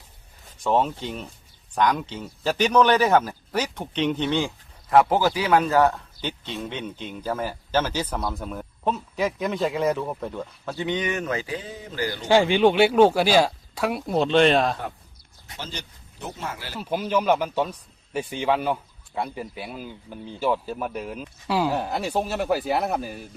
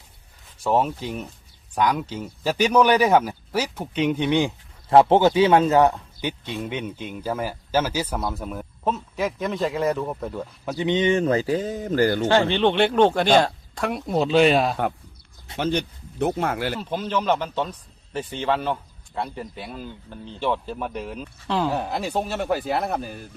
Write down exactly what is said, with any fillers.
สองกิ่งสามกิ่งจะติดหมดเลยได้ครับเนี่ยติดทุกกิ่งที่มีครับปกติมันจะติดกิ่งบินกิ่งจะไม่จะไม่ติดสม่ำเสมอผมแกแกไม่ใช่แกแลดูเข้าไปด้วยมันจะมีหน่วยเต็มเลยลูกใช่มีลูกเล็กลูกอันเนี้ยทั้งหมดเลยนะครับมันจะดุกมากเลยผมยอมรับมันตอนได้สี่วันเนาะการเปลี่ยนแปลงมันมันมียอดจะมาเดินอันนี้ทรงจะไม่ค่อยเสียนะครับเนี่ย